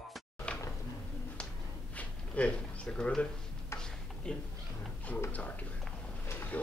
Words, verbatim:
Hey, stick over there? Yeah. We'll talk to her.